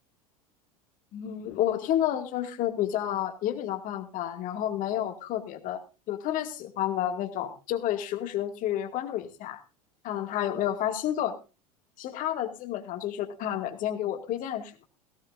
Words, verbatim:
嗯，我听的就是比较也比较泛泛，然后没有特别的有特别喜欢的那种，就会时不时的去关注一下，看看他有没有发新作品。其他的基本上就是看软件给我推荐什么。